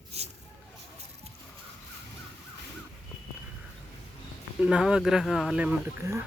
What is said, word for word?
நவகிரக ஆலயம் இருக்குது.